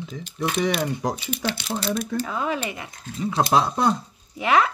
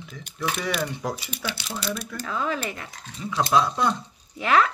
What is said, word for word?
Det. Jo, det er en bolsjestang, tror jeg, er det ikke det? Åh, lækkert. Mm, rabarber. Ja.